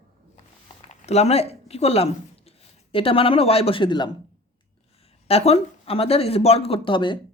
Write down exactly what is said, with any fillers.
তাহলে আমরা কী করলাম, এটা মান আমরা ওয়াই বসিয়ে দিলাম। এখন আমাদের বর্গ করতে হবে।